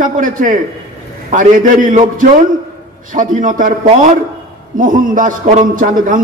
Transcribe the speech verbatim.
করেছে। আর এদেরই লোকজন স্বাধীনতার পর মোহনদাস করমচাঁদ গান্ধী